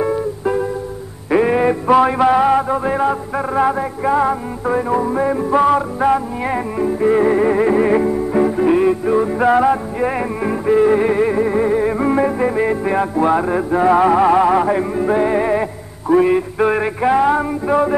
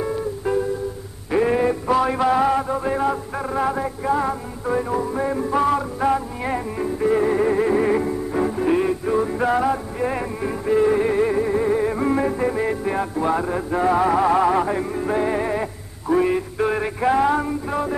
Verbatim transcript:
E poi vado per la strada e canto e non mi importa niente se tutta la gente mi si mette a guardare. Beh, questo è il canto